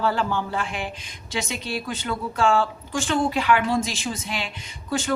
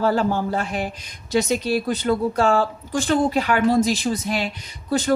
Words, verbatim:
वाला मामला है, जैसे कि कुछ लोगों का कुछ लोगों के हार्मोन्स इश्यूज़ हैं, कुछ लोग